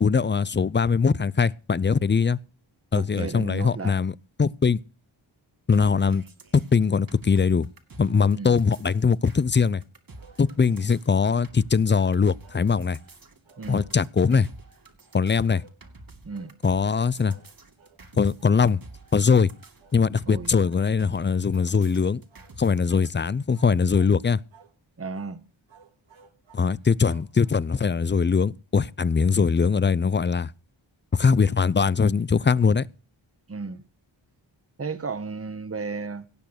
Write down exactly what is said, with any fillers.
bún đậu số ba mươi mốt Hàng Khay, bạn nhớ phải đi nhá. Ở thì ở trong đấy họ làm topping, họ làm topping còn nó cực kỳ đầy đủ. Mắm tôm họ đánh theo một công thức riêng này. Topping thì sẽ có thịt chân giò luộc thái mỏng này, có chả cốm này, còn lem này, có xem nào, có, có lòng, có dồi. Nhưng mà đặc biệt dồi của đây là họ là dùng là dồi nướng, không phải là dồi rán, không phải là dồi luộc nhá. Đấy, tiêu chuẩn tiêu chuẩn nó phải là dồi nướng. Ôi, ăn miếng dồi nướng ở đây nó gọi là nó khác biệt hoàn toàn so với những chỗ khác luôn đấy. Ừ. Thế còn về